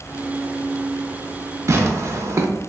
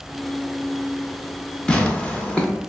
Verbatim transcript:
(no speech)